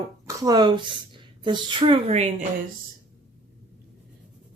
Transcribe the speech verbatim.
close this true green is.